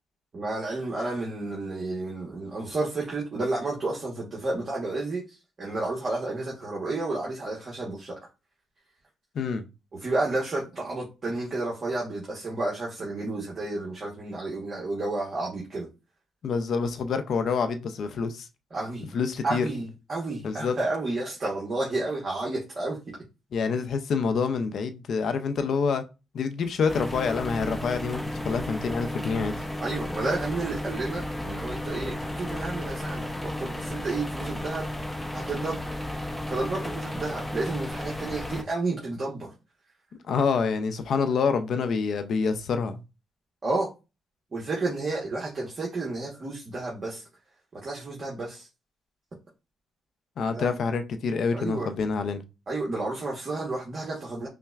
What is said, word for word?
مع العلم انا من من يعني من من انصار فكره، وده اللي عملته اصلا في الاتفاق بتاع جوازي، ان العروس عليها الاجهزه الكهربائيه والعريس عليه الخشب والشقه. امم. وفي بقى اللي هي شويه عبط تانيين كده رفيع، بيتقسم بقى مش عارف سجاجيد وستاير مش عارف مين عليه ايه ومين عليه ايه، وجو عبيط كده. بس بس خد بالك، هو جو عبيط بس بفلوس. أوي فلوس كتير. أوي أوي بالظبط. أوي يا اسطى، والله أوي هعيط أوي. يعني انت تحس الموضوع من بعيد، عارف انت اللي هو دي بتجيب شوية رفايع، لا ما هي الرفايع دي ممكن تدخلها في ميتين ألف جنيه عادي. أيوه، وده كمان اللي خلينا إن هو أنت إيه تجيب يا عم ده سهل، وخد بس أنت إيه فلوس الدهب هتتدبر، فدبرت فلوس الدهب لقيت إن في حاجات تانية كتير أوي بتتدبر. اه يعني سبحان الله، ربنا بي... بييسرها. أه، والفكرة إن هي الواحد كان فاكر إن هي فلوس دهب بس، ما طلعش فلوس دهب بس. اه طلع في فاهم؟ حاجات كتير قوي كانوا أيوه. مخبينها علينا. أيوه، ده العروسة نفسها لوحدها كانت تاخد